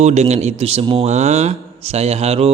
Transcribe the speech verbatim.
Dengan itu semua saya harus